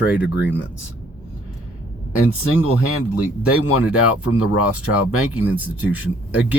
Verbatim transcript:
trade agreements. And single-handedly, they wanted out from the Rothschild banking institution. Again,